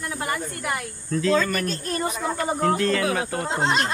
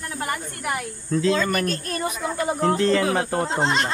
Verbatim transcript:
Na nabalansi, day. Hindi naman, hindi yan matutumba.